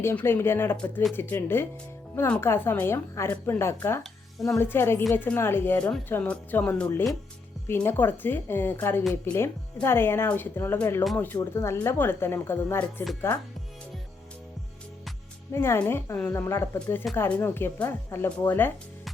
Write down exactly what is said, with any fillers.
Medium ഫ്ലെയിമിൽ ഞാൻ അടപ്പത്ത് വെച്ചിട്ടുണ്ട്. അപ്പോൾ നമുക്ക് ആ സമയം അരപ്പുണ്ടാക്കാം. അപ്പോൾ നമ്മൾ ചിരകി വെച്ച നാളികേരം, ചുമ ചുമന്നുള്ളിയും പിന്നെ കുറച്ച് കറിവേപ്പിലയും ഇത് അരയാൻ ആവശ്യത്തിനുള്ള വെള്ളവും ഒഴിച്ചു കൊടുത്ത് നല്ല പോലെ തന്നെ നമുക്കതൊന്ന് അരച്ചെടുക്കാം. പിന്നെ ഞാൻ നമ്മൾ അടപ്പത്ത് വെച്ച കറി നോക്കിയപ്പോൾ നല്ലപോലെ